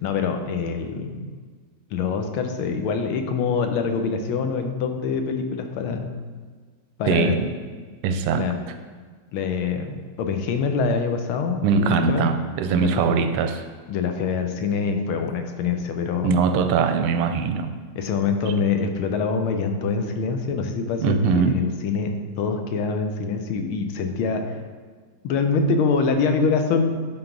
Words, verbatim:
No, pero el, los Oscars, eh, igual es como la recopilación o el top de películas para, para ver. Sí, La, exacto. le- Oppenheimer, la del año pasado, Me ¿la fuiste a ver? encanta, es de mis favoritas. Yo la fui a ver al cine y fue una experiencia, pero No, total, me imagino. ese momento donde explota la bomba y quedan todos en silencio, no sé si pasó a ti que en el Ujú. cine todos quedaban en silencio y, y sentía realmente como latía mi corazón.